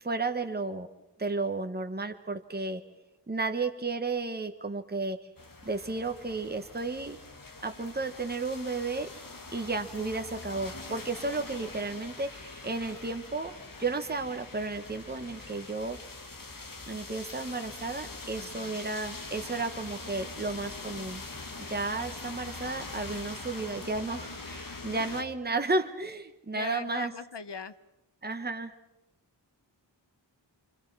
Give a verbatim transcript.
fuera de lo de lo normal, porque nadie quiere como que decir: "Okey, estoy a punto de tener un bebé y ya, mi vida se acabó", porque eso es lo que literalmente en el tiempo, yo no sé ahora, pero en el tiempo en el que yo en el que yo estaba embarazada, eso era eso era como que lo más común. Ya está embarazada, arruinó su vida, ya no ya no hay nada nada Ya, nada más más. allá. Ajá.